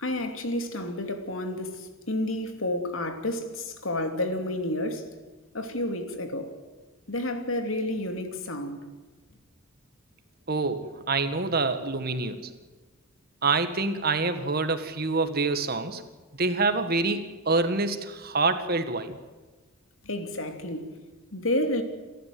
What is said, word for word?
I actually stumbled upon this indie folk artists called the Lumineers a few weeks ago. They have a really unique sound. Oh, I know the Lumineers. I think I have heard a few of their songs. They have a very earnest, heartfelt vibe. Exactly. Their